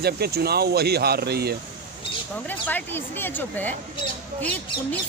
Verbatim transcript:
जबकि चुनाव वही हार रही है। कांग्रेस पार्टी इसलिए चुप है कि उन्नीस